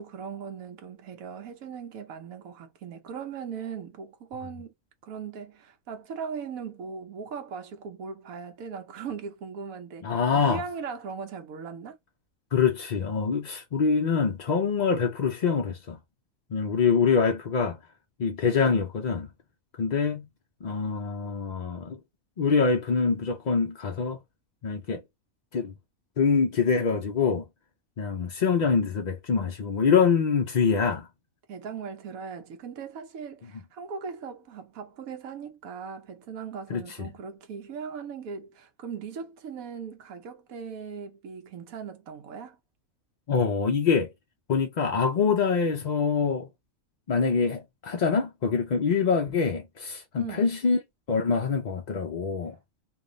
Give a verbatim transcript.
그런 거는 좀 배려해 주는 게 맞는 것 같긴 해. 그러면은 뭐 그건 그런데 나트랑에는 뭐 뭐가 맛있고 뭘 봐야 돼? 난 그런 게 궁금한데 너 아, 휴양이라 그런 건 잘 몰랐나? 그렇지. 어, 우리는 정말 백 퍼센트 수영을 했어. 왜냐면 우리, 우리 와이프가 이 대장이었거든. 근데, 어, 우리 와이프는 무조건 가서 그냥 이렇게, 이렇게 등 기대가지고 그냥 수영장인 데서 맥주 마시고 뭐 이런 주의야. 대장말 들어야지. 근데 사실 한국에서 바, 바쁘게 사니까 베트남 가서는 좀 그렇지. 그렇게 휴양하는 게 그럼 리조트는 가격 대비 괜찮았던 거야? 어, 이게 보니까 아고다에서 만약에 하잖아? 거기를 그럼 일 박에 한 응. 팔십 얼마 하는 것 같더라고.